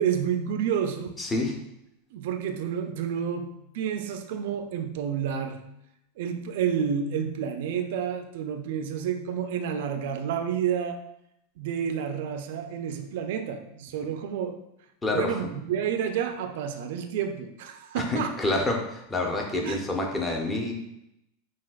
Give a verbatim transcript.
Es muy curioso Sí, porque tú no, tú no piensas como en poblar el, el- el planeta, tú no piensas en como en alargar la vida de la raza en ese planeta, solo como, claro. bueno, voy a ir allá a pasar el tiempo. Claro, la verdad es que pienso más que nada en mí.